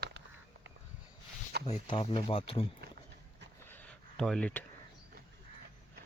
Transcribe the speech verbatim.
आता इथं आपलं बाथरूम, टॉयलेट